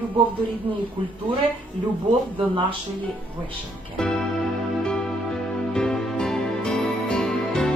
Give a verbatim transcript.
Любов до рідної культури, любов до нашої вишивки.